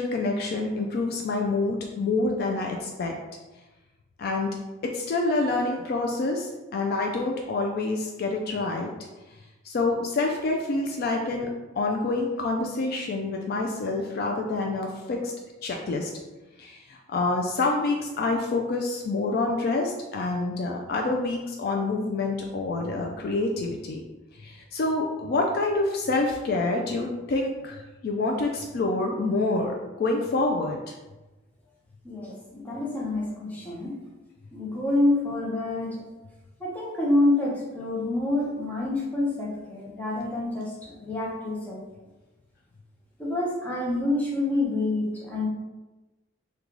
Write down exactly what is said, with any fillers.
connection improves my mood more than I expect. And it's still a learning process, and I don't always get it right. So, self care feels like an ongoing conversation with myself rather than a fixed checklist. Uh, some weeks I focus more on rest, and uh, other weeks on movement or uh, creativity. So, what kind of self care do you think you want to explore more going forward? Yes, that is a nice question. Going forward, I think I want to explore more mindful self care rather than just reactive self care. Because I usually wait and